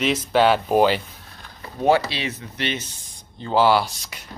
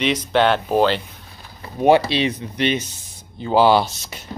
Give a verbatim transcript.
this bad boy. What is this, you ask?